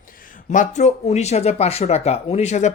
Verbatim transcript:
মাত্র উনিশ হাজার পাঁচশো টাকা, উনিশ হাজার